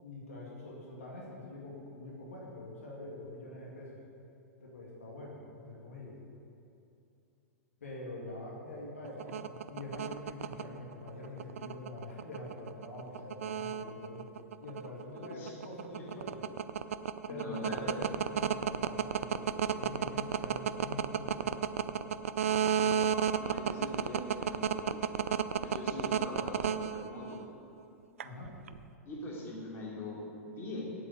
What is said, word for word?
mientras esos sul- sultanes también son tipos, un tipo bueno, pero no se debe de dos millones de pesos. Entonces, pues está bueno estar con ellos. Pero ya de ahí para adelante, y es algo que me hacía mucho sentido de la, de la de los trabajos, o sea, y el trabajo de tres cosas muy sueltas, pero no sé, ajá, y pues siempre me ha ido bien.